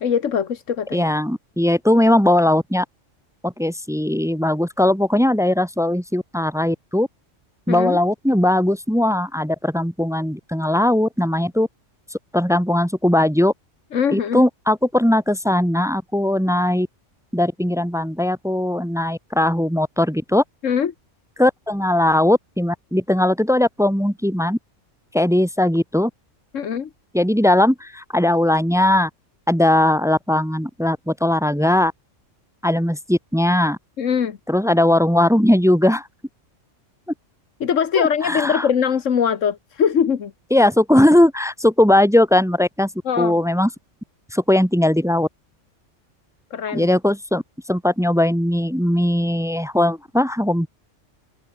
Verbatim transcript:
Oh, iya itu bagus tuh katanya. Yang ya itu memang bawah lautnya oke sih, bagus. Kalau pokoknya daerah Sulawesi Utara itu bawah Mm-mm. lautnya bagus semua. Ada perkampungan di tengah laut, namanya tuh su- perkampungan Suku Bajo. Itu Mm-mm. aku pernah ke sana, aku naik dari pinggiran pantai, aku naik perahu motor gitu Mm-mm. ke tengah laut. Di, ma- di tengah laut itu ada pemukiman kayak desa gitu. Mm-mm. Jadi di dalam ada aulanya, ada lapangan la- buat olahraga, ada masjidnya, Mm-mm. terus ada warung-warungnya juga. Itu pasti orangnya pinter berenang semua tuh. Iya, suku suku Bajo kan mereka suku Oh, memang su- suku yang tinggal di laut. Jadi keren. aku se- sempat nyobain mie mie home apa home